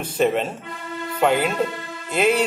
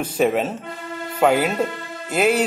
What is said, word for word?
seven, find A